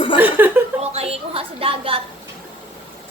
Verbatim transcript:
O kaya kuha sa dagat.